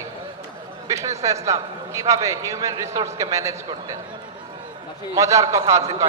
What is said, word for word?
বিষ্ণু ইসা ইসলাম কিভাবে human রিসোর্সকে manage করতেন, মজার কথা আছে।